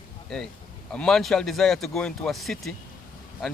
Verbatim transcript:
Hey, a man shall desire to go into a city